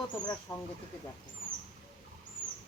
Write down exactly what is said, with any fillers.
তোমরা সঙ্গে থেকে দেখো।